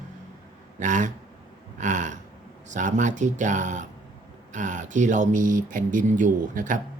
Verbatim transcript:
นะอ่าสามารถที่จะอ่าที่เรามีแผ่นดินอยู่นะครับ